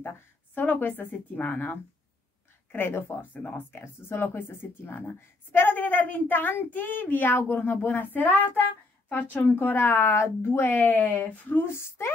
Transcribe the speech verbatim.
solo questa settimana, credo, forse, no scherzo, solo questa settimana. Spero di vedervi in tanti, vi auguro una buona serata, faccio ancora due fruste